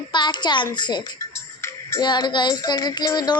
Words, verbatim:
पाच चान्स आहेत यार गाईस, त्याच्यातले मी दोन